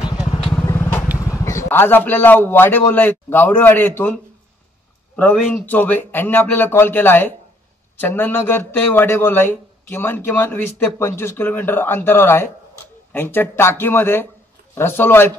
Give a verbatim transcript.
आज आपल्याला वाडेबोला गावडेवाडे येथून प्रवीण चोबे यांनी आपल्याला कॉल केला आहे। चंदननगर ते वाडेबोलाई किमान किमान वीस ते पंचवीस किलोमीटर अंतरावर आहे। यांच्या टाकीमध्ये रसल वायपर